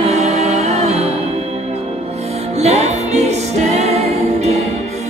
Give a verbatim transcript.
Left me standing